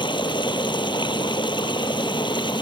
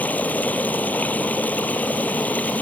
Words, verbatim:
(no speech)